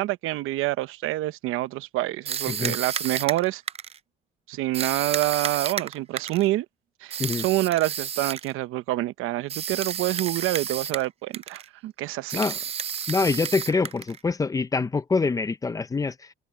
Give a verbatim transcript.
nada que envidiar a ustedes ni a otros países, porque las mejores, sin nada, bueno, sin presumir, uh-huh. son una de las que están aquí en República Dominicana. Si tú quieres lo puedes googlear y te vas a dar cuenta que es así. No, no, y yo te creo, por supuesto, y tampoco demerito a las mías.